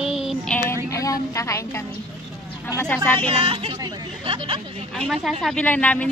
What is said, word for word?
And ayan, kakain kami. Ang masasabi lang, ang masasabi lang namin